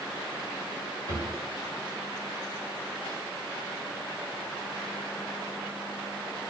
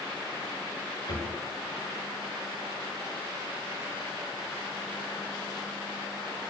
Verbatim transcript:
(no speech)